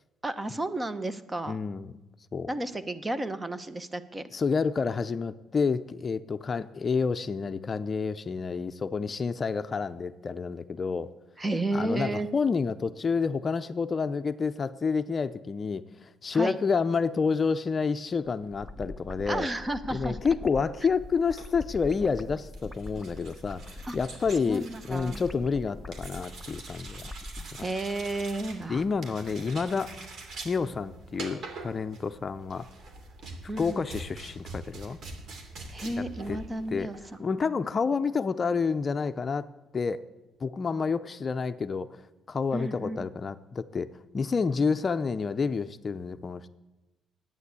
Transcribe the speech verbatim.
あ、あ、そうなんですか。うん、何そう。でしたっけ？ギャルの話でしたっけ？そう、ギャルから始まって、えっと、か栄養士になり、管理栄養士になり、そこに震災が絡んでってあれなんだけど、へあの、なんかえ。本人が途中で他の仕事が抜けて撮影できないときに、主はい。役があんまり登場しないいっしゅうかんがあったりとかで、でね、あ、結構脇役の人たちはいい味出してたと思うんだけどさ、やっぱそうり、うん、ちょっなんだ。と無理があったかなっていう感じがします。へえ。で、あ、今のはね、今田美桜さんっていうタレントさんが、福岡うん。市出身って書いてあるよ。やへえ、って今田美桜て、さん。うん、多分顔は見たことあるんじゃないかなって、僕もあんまよく知らないけど、顔うんは見たことあるかうな。だって、にせんじゅうさんねんにはデビューしてるんで、この人